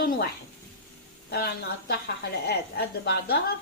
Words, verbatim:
لون واحد. طبعا نقطعها حلقات قد بعضها